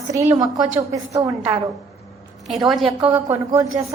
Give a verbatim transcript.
స్త్రీలు మక్కువ చూపిస్తూ ఉంటారు. ఈరోజు ఎక్కువగా కొనుగోలు చేసే